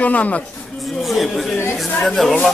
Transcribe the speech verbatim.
Onu anlat. İzmir'de